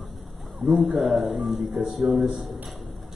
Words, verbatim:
Nunca indicaciones